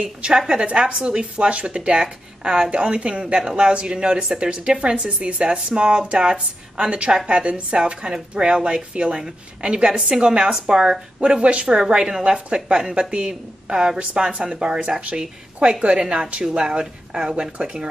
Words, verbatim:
trackpad that's absolutely flush with the deck. Uh, the only thing that allows you to notice that there's a difference is these uh, small dots on the trackpad themselves, kind of braille-like feeling. And you've got a single mouse bar. Would have wished for a right and a left click button, but the uh, response on the bar is actually quite good and not too loud uh, when clicking around.